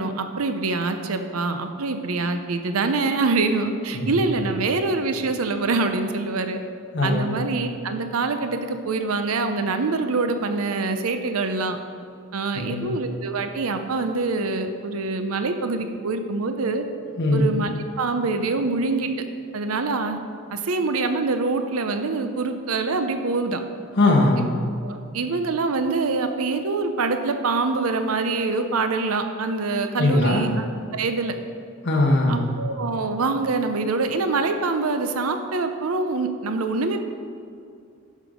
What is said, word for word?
அப்புறம் இப்படி ஆச்சப்பா, அப்புறம் இப்படி ஆச்சு. இதுதானே அப்படின்னுவோம். இல்ல, இல்ல நான் வேற ஒரு விஷயம் சொல்ல போறேன் அப்படின்னு சொல்லுவாரு. அந்த ஆ. மாரி அந்த காலகட்டத்துக்கு போயிருவாங்க. அவங்க நண்பர்களோட பண்ண சேட்டைகள்லாம். ஆ ஏதோ ஒரு வாட்டி அப்பா வந்து ஒரு மலைப்பகுதிக்கு போயிருக்கும்போது, ஒரு ம். மலைப்பாம்பு எதையோ முழுங்கிட்டு, அதனால அ அசைய முடியாம அந்த ரோட்ல வந்து குறுக்கால அப்படியே போகுதாம். ஆ. இவ் இவங்கலாம் வந்து அப்ப ஏதோ ஒரு படத்துல பாம்பு வர மாரி ஏதோ பாடல்லாம். அந்த அப்படிங்களா? கல்லூரி அந்த வயதுல. ஆ, ஆ. அப்போ வாங்க நம்ம இதோட ஏன்னா மலைப்பாம்பு அது சாப்பிட்ட அப்புறம் உன் நம்மள ஒண்ணுமே